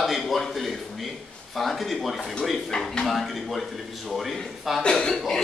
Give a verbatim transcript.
dei buoni telefoni fa anche dei buoni frigoriferi, fa anche dei buoni televisori, fa anche altre cose.